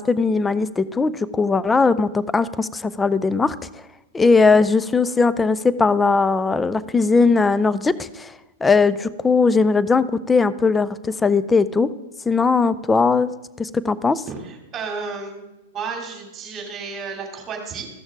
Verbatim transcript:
peu minimaliste et tout. Du coup, voilà, mon top un je pense que ça sera le Danemark. Et euh, je suis aussi intéressée par la, la cuisine euh, nordique. Euh, du coup, j'aimerais bien goûter un peu leurs spécialités et tout. Sinon, toi, qu'est-ce que t'en penses? Euh, Moi, je dirais euh, la Croatie.